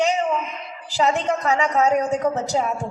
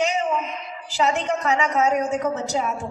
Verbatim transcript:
शादी का खाना खा रहे हो, देखो बच्चे हाथ